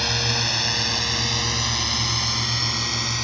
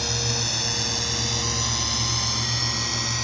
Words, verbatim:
(no speech)